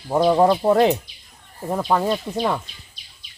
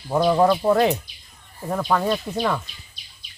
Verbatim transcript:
বড় করার পরে এখানে পানি আসতেছে না,